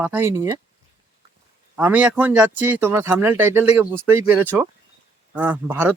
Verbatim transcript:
মাথায় নিয়ে আমি এখন যাচ্ছি, তোমরা থাম্বনেল টাইটেল থেকে বুঝতেই পেরেছো, ভারত